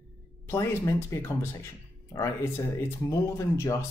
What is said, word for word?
Play is meant to be a conversation, all right? It's a, it's more than just